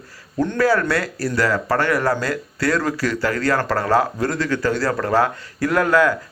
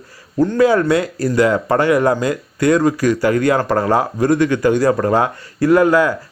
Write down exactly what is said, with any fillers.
உண்மையாலுமே இந்த படங்கள் எல்லாமே தேர்வுக்கு தகுதியான படங்களா, விருதுக்கு தகுதியான படங்களா, இல்லை இல்லை